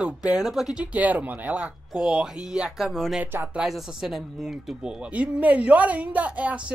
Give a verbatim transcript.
Perna pra que te quero, mano. Ela corre e a caminhonete atrás, essa cena é muito boa. E melhor ainda é a cena